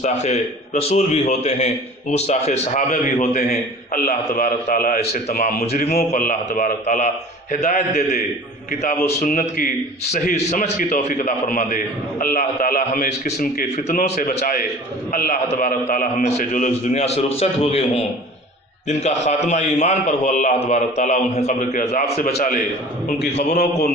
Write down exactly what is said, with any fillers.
गुस्ताखे रसूल भी होते हैं, गुस्ताखे सहाबे भी होते हैं। अल्लाह तबारक ताला ऐसे तमाम मुजरिमों को अल्लाह तबारक ताला हिदायत दे दे, किताब व सुन्नत की सही समझ की तौफीक अता फरमा दे। अल्लाह ताला हमें इस किस्म के फितनों से बचाए। अल्लाह तबारक ताला हमें से जो लोग इस दुनिया से रुखसत हो गए हों, जिनका खात्मा ईमान पर हो, अल्लाह तबारक ताला उन्हें कब्र के अजाब से बचा ले, उनकी क़ब्रों को